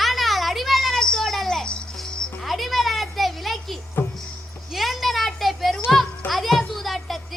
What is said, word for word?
ஆனால் அடிமைதனத்தோடு அல்ல, அடிமைதனத்தை விலக்கி ஏந்த நாட்டை பெறுவோம். அதே சூதாட்டத்தில்